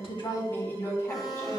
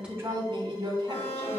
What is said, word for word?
to drive me in your carriage.